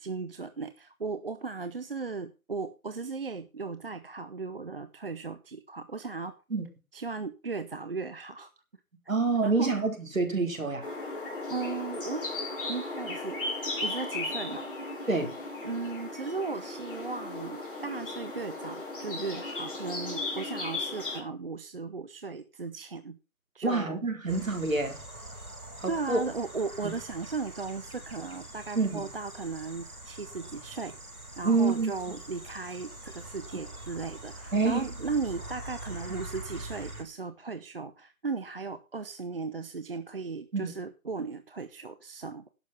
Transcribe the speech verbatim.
精准呢、我我反而就是我我其实也有在考虑我的退休计划，我想要嗯，希望越早越好。哦，然后你想要几岁退休呀？嗯，我应该是你说几岁嘛？对，嗯，其实我希望当然是越早就越好，可能我想要是可能五十五岁之前哇，就那很早耶，好对啊，酷。我我我的想象中是可能大概拖嗯到可能七十几岁，然后嗯，就离开这个世界之类的。然后，哎，那你大概可能五十几岁的时候退休，那你还有二十年的时间可以就嗯。是过你的退休生活。